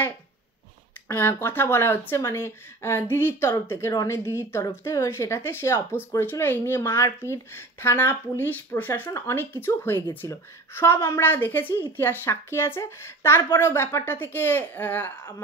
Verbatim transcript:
কথা বলা হচ্ছে, মানে দিদির তরফ থেকে, রনের দিদির তরফ থেকে, সেটাতে সে অপোজ করেছিল। এই নিয়ে মারপিট, থানা, পুলিশ, প্রশাসন অনেক কিছু হয়ে গেছিলো, সব আমরা দেখেছি, ইতিহাস সাক্ষী আছে। তারপরেও ব্যাপারটা থেকে